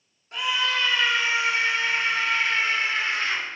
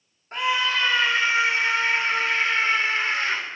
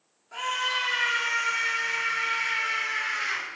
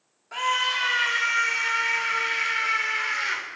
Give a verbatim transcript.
(no speech)